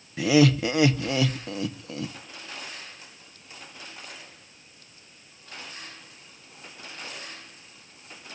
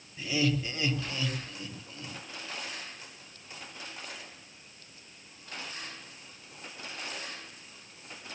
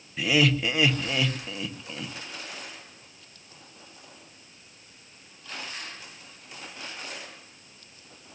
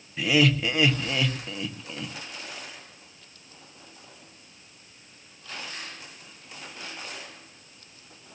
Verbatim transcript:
(no speech)